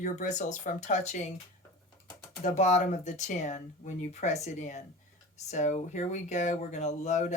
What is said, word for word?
your bristles from touching the bottom of the tin when you press it in. So here we go. We're going to load